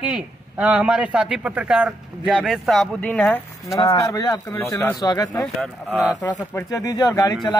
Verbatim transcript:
कि आ, हमारे साथी पत्रकार जावेद साहबुद्दीन है। नमस्कार भैया, आपका मेरे चैनल में स्वागत है। अपना थोड़ा सा परिचय दीजिए और गाड़ी चला